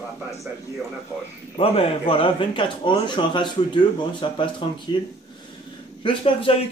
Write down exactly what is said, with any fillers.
On va pas s'habiller, on approche. Bon ben voilà, vingt-quatre onze, je suis en ratio deux, bon ça passe tranquille. J'espère que vous avez